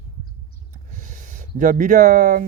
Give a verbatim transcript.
이제 밀양